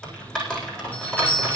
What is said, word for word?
(no speech)